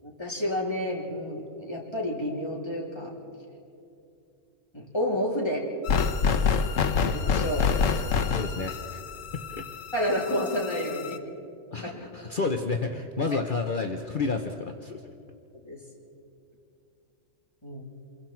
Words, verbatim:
私はね、うん、やっぱり微妙というか、オンオフで、そうですね。体壊さないように。はい。そうですね。まずは体大事です。フリーランスですから。